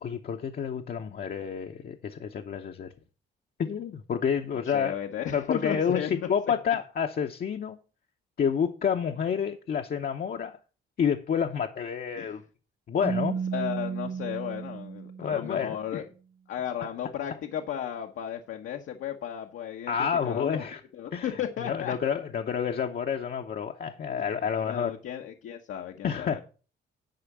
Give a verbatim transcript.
Oye, ¿por qué que le gusta a las mujeres esa, esa clase de serie? Porque, o No sé, sea, ¿viste? porque No es un sé, no sé. psicópata asesino que busca mujeres, las enamora y después las mata. Eh, bueno, O sea, no sé, bueno, a lo bu- bueno. mejor agarrando práctica para defenderse, pues, para poder Ah, identificar a los bueno. mosquitos. No, no creo, no creo que sea por eso, no, pero bueno, a, a lo mejor. Bueno, quién, quién sabe, quién sabe.